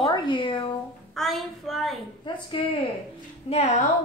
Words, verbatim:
How are you? I'm fine. That's good. Now,